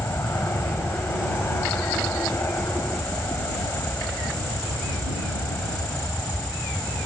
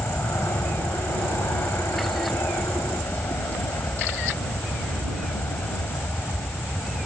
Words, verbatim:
(no speech)